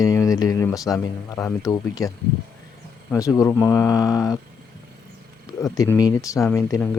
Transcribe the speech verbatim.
Yan yung nililimas namin, maraming tubig yan. Siguro mga ten minutes namin tinanggal.